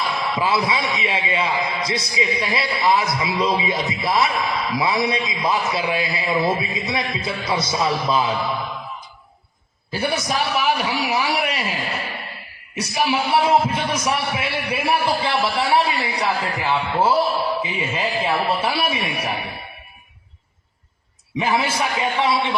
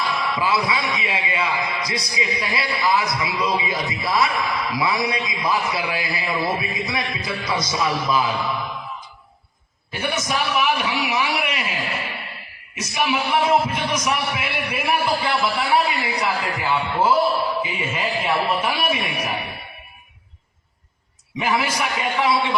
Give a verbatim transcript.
प्रावधान किया गया, जिसके तहत आज हम लोग ये अधिकार मांगने की बात कर रहे हैं, और वो भी कितने पिछहत्तर साल बाद पिछहत्तर साल बाद हम मांग रहे हैं। इसका मतलब वो पिछहत्तर साल पहले देना तो क्या बताना भी नहीं चाहते थे आपको कि ये है क्या, वो बताना भी नहीं चाहते। मैं हमेशा कहता हूं कि